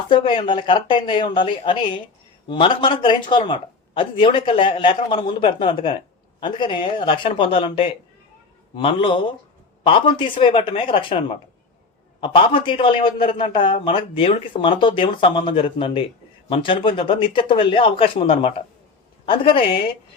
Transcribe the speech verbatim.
వాస్తవికమై ఉండాలి, కరెక్ట్ అయింది అయి ఉండాలి అని మనకు మనం గ్రహించుకోవాలన్నమాట. అది దేవుడి యొక్క లే లేఖనం మనం ముందు పెడుతున్నాం. అందుకనే అందుకనే రక్షణ పొందాలంటే మనలో పాపం తీసివేయబట్టమే రక్షణ అనమాట. ఆ పాపం తీయడం వల్ల ఏమవుతుంది జరుగుతుందంట, మనకు దేవునికి మనతో దేవునికి సంబంధం జరుగుతుందండి. మనం చనిపోయిన తర్వాత నిత్యత్వం వెళ్ళే అవకాశం ఉందన్నమాట. అందుకనే